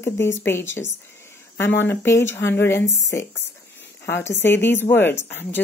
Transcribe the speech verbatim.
Look at these pages. I'm on page one hundred six. How to say these words? I'm just